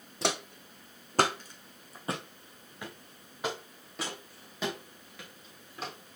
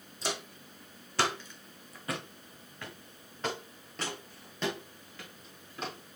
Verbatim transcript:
(no speech)